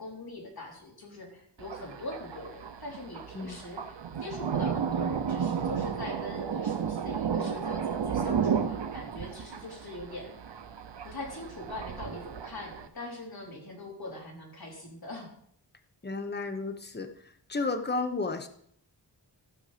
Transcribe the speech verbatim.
公立的大学，就是有很多很多人，但是你平时接触不到那么多人，只是就是在跟你熟悉的一个社交圈去相处，感觉其实就是有点不太清楚外面到底怎么看你，但是呢，每天都过得还蛮开心的。原来如此，这个跟我